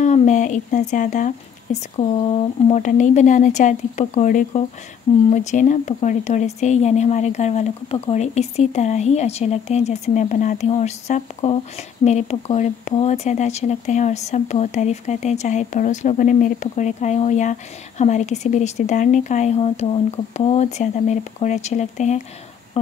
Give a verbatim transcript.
मैं इतना ज़्यादा इसको मोटा नहीं बनाना चाहती पकोड़े को। मुझे ना पकोड़े थोड़े से यानी हमारे घर वालों को पकोड़े इसी तरह ही अच्छे लगते हैं जैसे मैं बनाती हूँ, और सबको मेरे पकोड़े बहुत ज़्यादा अच्छे लगते हैं और सब बहुत तारीफ़ करते हैं। चाहे पड़ोस लोगों ने मेरे पकोड़े खाए हों या हमारे किसी भी रिश्तेदार ने खाए हों तो उनको बहुत ज़्यादा मेरे पकोड़े अच्छे लगते हैं।